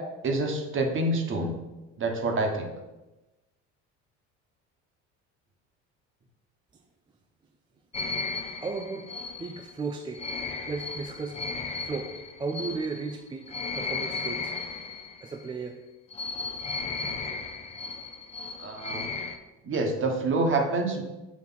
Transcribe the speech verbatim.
is a stepping stone. That's what I think. How about peak flow state? Let's discuss flow. How do they reach peak performance states as a player? Um, yes, the flow happens